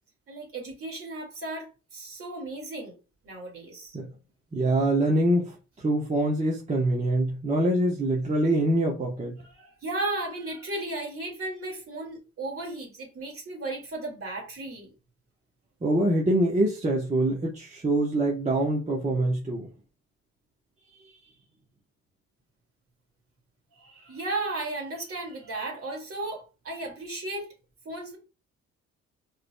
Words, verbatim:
And like education apps are so amazing nowadays. Yeah, learning f- through phones is convenient. Knowledge is literally in your pocket. Yeah, I mean, literally, I hate when my phone overheats. It makes me worried for the battery. Overheating is stressful. It shows like down performance too. Yeah, I understand with that. Also, I appreciate phones.